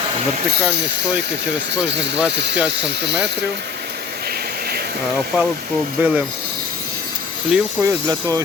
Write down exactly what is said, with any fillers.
Вертикальні стойки через кожних двадцять п'ять сантиметрів. Опалубку оббили плівкою для того,